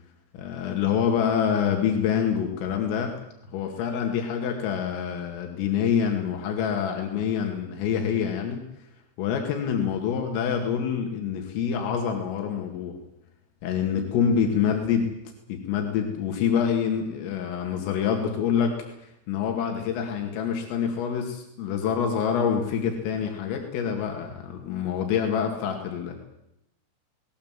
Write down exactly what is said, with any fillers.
آه، اللي هو بقى بيج بانج والكلام ده، هو فعلا دي حاجة كدينيا وحاجة علميا هي هي يعني. ولكن الموضوع ده يدل ان في عظمة ورا الموضوع، يعني ان الكون بيتمدد بيتمدد وفي بقى إيه، آه، نظريات بتقول لك ان هو بعد كده هينكمش تاني خالص لذرة صغيرة وينفجر تاني، حاجات كده بقى المواضيع بقى بتاعت ال